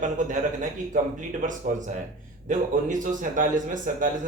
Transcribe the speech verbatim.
अपन को ध्यान रखना है कि कंप्लीट वर्ष कौन सा है। देखो उन्नीस सौ सैंतालीस में सैंतालीस